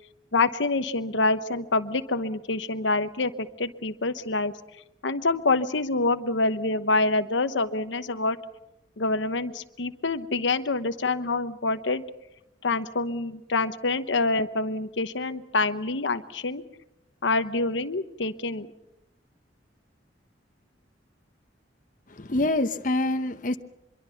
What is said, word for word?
Vaccination drives and public communication directly affected people's lives, and some policies worked well while others awareness about governments. People began to understand how important transform, transparent uh, communication and timely action are during taken. Yes, and